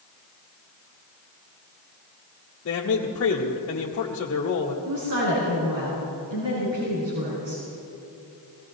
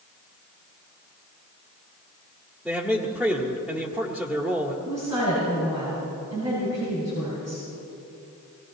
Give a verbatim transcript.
They have made the prelude and the importance of their role in Who was silent for a while, and then repeated his words.